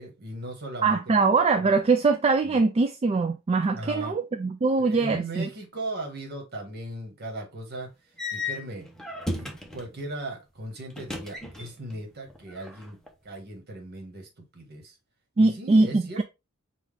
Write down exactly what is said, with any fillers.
y no solamente Hasta ahora, pero es que eso está vigentísimo, más que no, nunca. Tú, en Jersey. México ha habido también cada cosa y créeme, cualquiera consciente diría, es neta que alguien cae en tremenda estupidez. Y Y, sí, es y, cierto.